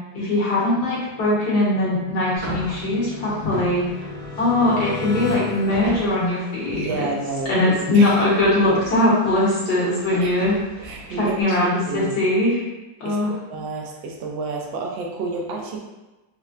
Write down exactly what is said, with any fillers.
if you haven't like broken in the Nike shoes properly, oh, it can be like murder on your feet. It's and it's not a good look to have blisters when you're trekking around the city. Oh. It's the worst, it's the worst, but okay, cool, you've actually